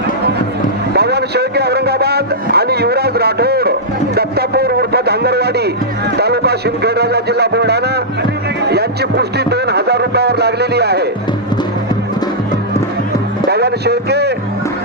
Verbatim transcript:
भगवान शेळके औरंगाबाद आणि युवराज राठोड दत्तापूर उर्फ धांगरवाडी तालुका शिंदखेडा जिल्हा बुलढाणा यांची कुस्ती दोन हजार रुपयावर लागलेली आहे. भगवान शेळके